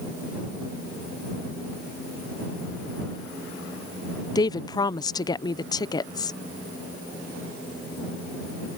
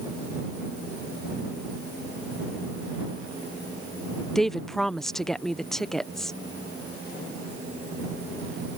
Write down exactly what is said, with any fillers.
David promised to get me the tickets.